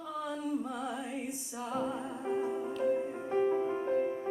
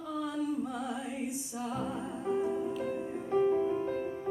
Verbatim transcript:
on my side.